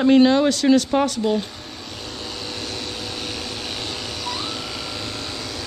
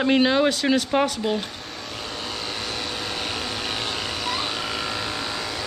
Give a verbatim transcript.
Let me know as soon as possible.